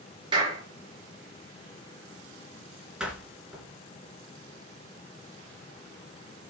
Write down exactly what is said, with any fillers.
(no speech)